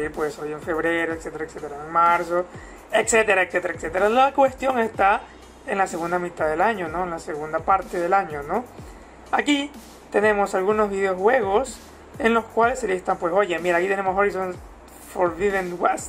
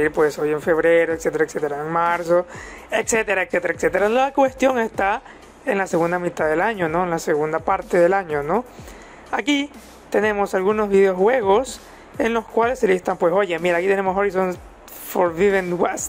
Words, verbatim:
Y pues hoy en febrero, etcétera, etcétera, en marzo, etcétera, etcétera, etcétera. La cuestión está en la segunda mitad del año, ¿no? En la segunda parte del año, ¿no? Aquí tenemos algunos videojuegos en los cuales se listan, pues, oye, mira, aquí tenemos Horizon Forbidden West.